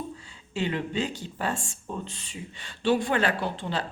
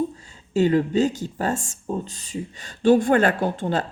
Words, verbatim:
et le B qui passe au-dessus. Donc voilà, quand on a